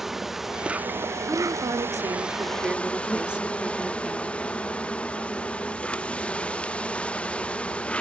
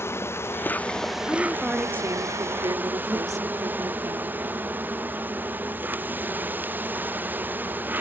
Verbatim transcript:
Unemployed exams with very little pace improvement found.